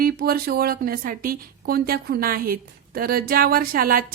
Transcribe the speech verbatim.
Leaf वर्ष ओळखण्यासाठी कोणत्या खुणा आहेत? तर ज्या वर्षाला